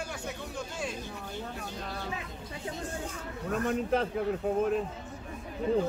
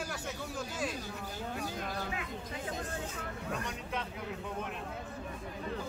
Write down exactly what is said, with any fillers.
Secondo te? No, io non... Una mano in tasca per favore.